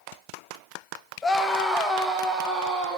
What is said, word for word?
(no speech)